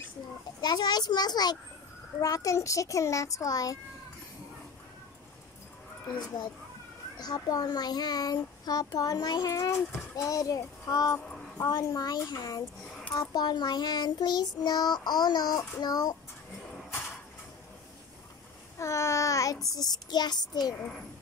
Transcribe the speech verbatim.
That's why it smells like rotten chicken. That's why. Please, bud. Hop on my hand. Hop on my hand. Better hop on my hand. Hop on my hand, please. No. Oh no, no. Ah, uh, it's disgusting.